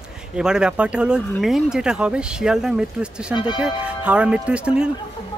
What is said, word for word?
এবারে ব্যাপারটা হলো মেইন যেটা হবে শিয়ালদা মেট্রো স্টেশন থেকে হাওড়া মেট্রো স্টেশন